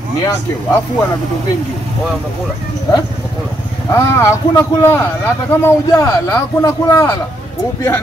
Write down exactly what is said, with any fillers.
Ni yake. Alafu ana vitu vingi. Wewe unakula? Eh? Unakula? Ah, hakuna kulala. Hata kama hujala, hakuna kulala. Upia